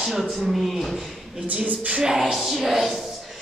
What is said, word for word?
To me, it is precious.